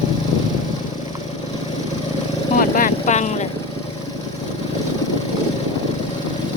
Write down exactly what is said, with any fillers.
หอดบ้านปังเลย